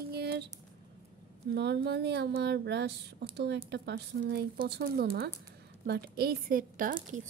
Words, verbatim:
এর নর্মালি আমার ব্রাশ অত একটা পার্সোনালি পছন্দ না, বাট এই সেটটা কি